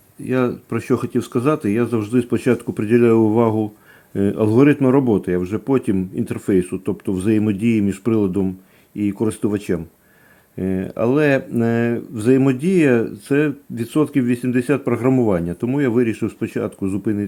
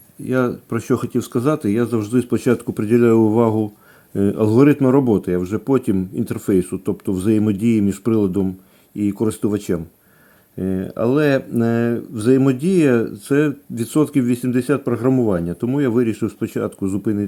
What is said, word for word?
Я про що хотів сказати, я завжди спочатку приділяю увагу алгоритму роботи, а вже потім інтерфейсу, тобто взаємодії між приладом і користувачем. Але взаємодія – це відсотків вісімдесят програмування, тому я вирішив спочатку зупинити